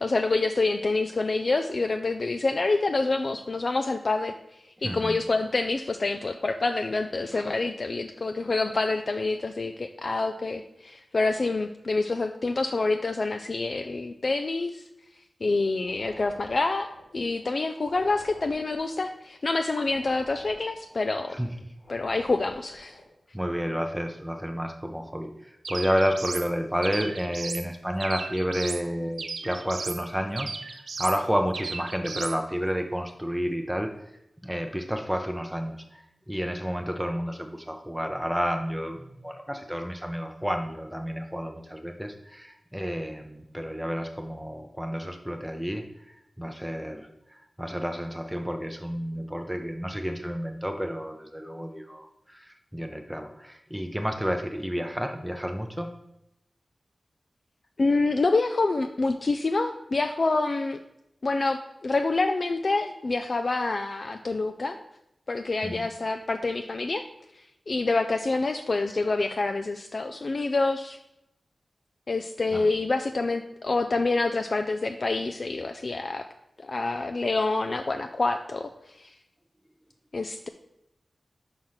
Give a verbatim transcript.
O sea, luego ya estoy en tenis con ellos y de repente dicen, ahorita nos vemos, nos vamos al pádel. Y como Ujú. ellos juegan tenis, pues también puedo jugar pádel, ¿no? Entonces se van y también como que juegan pádel también y todo así de que, ah, ok. Pero así, de mis pasatiempos favoritos son así el tenis y el Krav Maga y también jugar básquet también me gusta. No me sé muy bien todas las reglas, pero, pero ahí jugamos. Muy bien, lo haces, lo haces más como hobby. Pues ya verás, porque lo del pádel, eh, en España la fiebre ya fue hace unos años, ahora juega muchísima gente, pero la fiebre de construir y tal, eh, pistas fue hace unos años. Y en ese momento todo el mundo se puso a jugar. Ahora yo, bueno, casi todos mis amigos juegan, yo también he jugado muchas veces, eh, pero ya verás como cuando eso explote allí va a ser, va a ser la sensación, porque es un deporte que no sé quién se lo inventó, pero desde luego dio yo en el clavo. ¿Y qué más te iba a decir? ¿Y viajar? ¿Viajas mucho? Mm, no viajo mu- muchísimo, viajo, mm, bueno, regularmente viajaba a Toluca, porque allá Mm. está parte de mi familia, y de vacaciones pues llego a viajar a veces a Estados Unidos, este, Ah, y básicamente, o también a otras partes del país, he ido así a, a León, a Guanajuato, este,